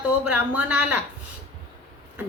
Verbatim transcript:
तो ब्राह्मण आला